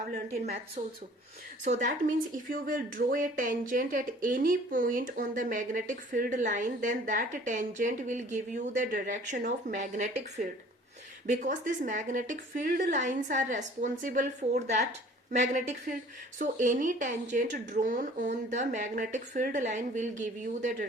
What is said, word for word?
have learned in maths also. So that means if you will draw a tangent at any point on the magnetic field line, then that tangent will give you the direction of magnetic field, because these magnetic field lines are responsible for that magnetic field. So any tangent drawn on the magnetic field line will give you the